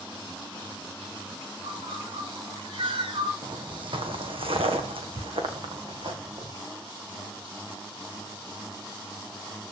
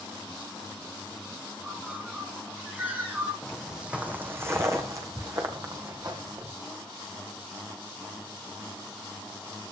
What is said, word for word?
(no speech)